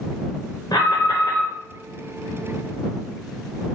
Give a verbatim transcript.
(no speech)